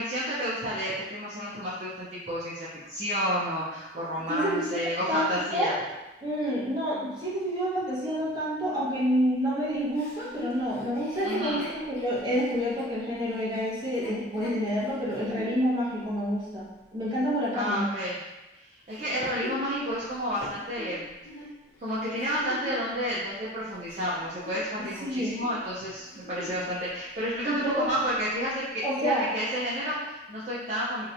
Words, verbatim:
Siempre te gusta leer, ¿qué más o menos te gusta tipo ciencia ficción o, o romance o fantasía? Mm, no, ciencia ficción, fantasía no tanto, aunque no me disgusta, pero no, me gusta que Uh-huh. yo he descubierto que el género era ese después de leerlo, pero el realismo mágico me gusta. Me encanta Ah, Murakami. ok. Es que el realismo mágico es como bastante, como que tiene bastante donde, donde profundizar, ¿no? Se puede expandir muchísimo, Sí, entonces me parece bastante. Pero explícame un poco pero, más, porque fíjate que, o fíjate que sea, ese género no estoy tan